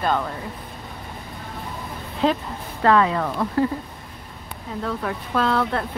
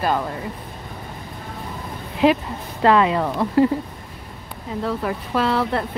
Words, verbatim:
dollars. Hip Style. And those are twelve. That's